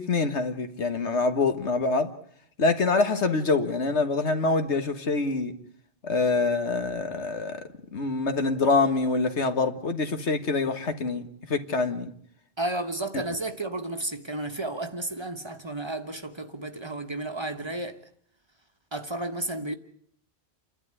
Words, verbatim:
اثنين هذه يعني مع بعض مع بعض، لكن على حسب الجو. يعني انا بعض الاحيان ما ودي اشوف شيء آه مثلا درامي ولا فيها ضرب، ودي اشوف شيء كذا يضحكني يفك عني. ايوه بالظبط، انا زي كده برضه نفس الكلام. انا في اوقات مثلا ساعات وانا قاعد بشرب كده كوبايه القهوه الجميله وقاعد رايق، اتفرج مثلا